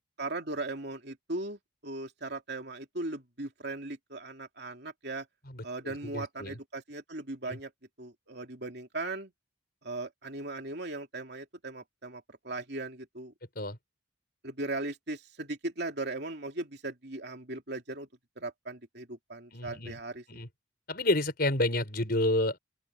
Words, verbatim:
Karena Doraemon itu, eee, secara tema itu lebih friendly ke anak-anak ya, Oh, eee, betul dan juga muatan sih. edukasinya itu lebih Mhm. banyak gitu, eee, dibandingkan, eee, anime-anime yang temanya itu tema tema perkelahian gitu. Betul. Lebih realistis sedikitlah Doraemon, maksudnya bisa diambil pelajaran untuk diterapkan di kehidupan Mhm mhm sehari-hari sih. mhm. Tapi dari sekian banyak judul